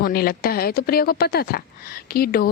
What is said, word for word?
होने लगता है। तो प्रिया को पता था कि